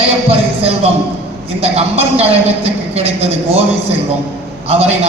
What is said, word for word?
செல்வம் இந்த கம்பன் கழகத்துக்கு கிடைத்தது கோவை செல்வம். அவரை